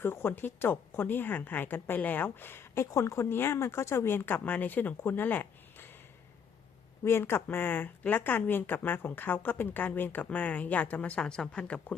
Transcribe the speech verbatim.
คือคนที่จบคนที่ห่างหายกันไปแล้วไอ้คนคนนี้มันก็จะเวียนกลับมาในชีวิตของคุณนั่นแหละเวียนกลับมาและการเวียนกลับมาของเขาก็เป็นการเวียนกลับมาอยากจะมาสานสัมพันธ์กับคุณ